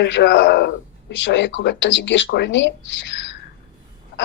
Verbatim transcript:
বিষয়ে খুব একটা জিজ্ঞেস করিনি।